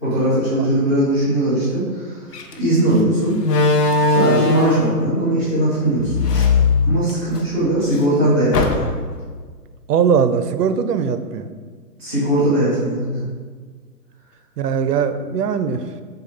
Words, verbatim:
Fotoğrafta çalışırken biraz düşünüyorlar işte. İzin alıyorsun. Sadece maaş alıyorsun. Onu işten atılmıyorsun. Ama sıkıntı şurada, sigortan da yatmıyor. Allah Allah, sigorta da mı yatmıyor? Sigorta da yatmıyor. Ya, ya yani